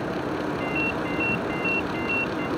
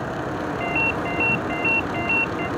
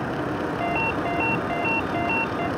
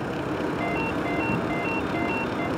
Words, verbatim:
(no speech)